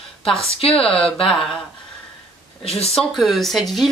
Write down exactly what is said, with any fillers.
parce que euh, bah, je sens que cette ville